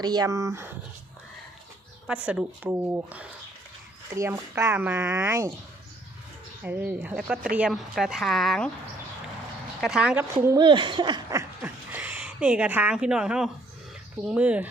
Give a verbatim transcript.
เตรียมวัสดุปลูกเตรียมกล้าไม้เออแล้วก็เตรียมกระถางกระถางกับถุงมือ นี่กระถางพี่น้องเฮาถุงมือ